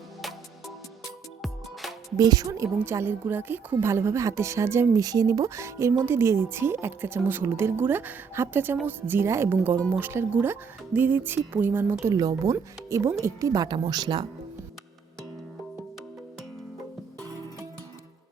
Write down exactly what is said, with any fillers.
বেসন এবং চালের গুঁড়াকে খুব ভালোভাবে হাতের সাহায্যে আমি মিশিয়ে নিব। এর মধ্যে দিয়ে দিচ্ছি এক চা চামচ হলুদের গুঁড়া, হাফ চা চামচ জিরা এবং গরম মশলার গুঁড়া, দিয়ে দিচ্ছি পরিমাণ মতো লবণ এবং একটি বাটা মশলা।